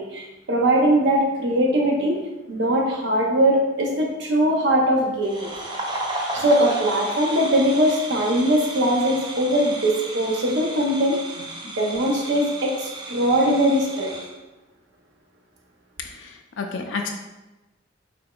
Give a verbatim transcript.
providing that creativity, not hardware, is the true heart of gaming. So a platform that delivers timeless classics over disposable content demonstrates extraordinary strength. Okay,